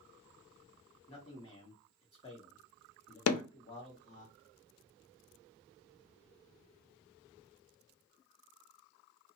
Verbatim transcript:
Nothing, ma'am. It's failing. And the doctor waddled off.